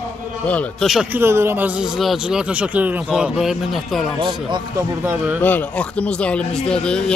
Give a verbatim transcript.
Bəli, təşəkkür edirəm əziz izləyicilər, təşəkkür edirəm Fuad bəy, minnətdaram sizə. Akt da buradadır. Bəli, aktımız da əlimizdədir.